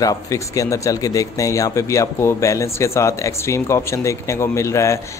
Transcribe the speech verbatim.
Graphics के अंदर चल के देखते हैं। यहाँ पे भी आपको बैलेंस के साथ एक्सट्रीम का ऑप्शन देखने को मिल रहा है।